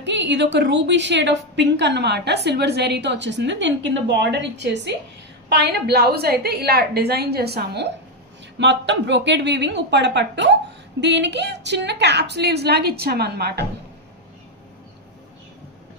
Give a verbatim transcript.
ఇది ఒక ruby shade of pink అన్నమాట, సిల్వర్ జరీతో వచ్చేసింది. దీని కింద బార్డర్ ఇచ్చేసి పైన బ్లౌజ్ అయితే ఇలా డిజైన్ చేసాము. మొత్తం బ్రోకెడ్ వీవింగ్ ఉప్పాడ పట్టు, దీనికి చిన్న క్యాప్ స్లీవ్స్ లాగా ఇచ్చామన్నమాట.